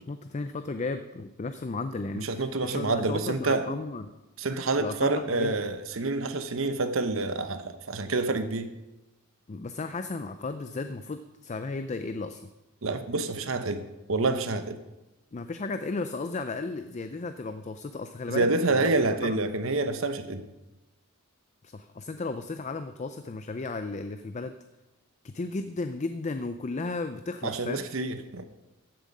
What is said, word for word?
نط تاني الفترة الجاية بنفس المعدل يعني، مش ممكن هتنط نفس توصل المعدل، بس توصل انت لأرقام بس انت حاطط لأرقام فرق كبيرة. آه، سنين، عشر سنين، فانت اللي ع- عشان كده فرق كبير. بس أنا حاسس إن العقارات بالذات المفروض سعرها يبدأ يقل أصلا. لا بص، مفيش حاجه تاني، والله مفيش حاجه تاني. ما فيش حاجة هتقل، بس قصدي على الأقل زيادتها تبقى متوسطة. أصل خلي بالك زيادتها هي اللي المتوسط هتقل، لكن هي نفسها مش هتقل. صح. اصل انت لو بصيت على متوسط المشاريع اللي اللي في البلد كتير جدا جدا وكلها بتخلص، عشان الناس فاهم. كتير.